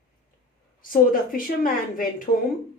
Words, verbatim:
So the fisherman went home